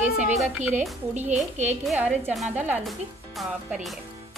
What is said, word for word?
ये सेवे का खीर है, पूड़ी है, केक है और चना दाल आलू की करी है।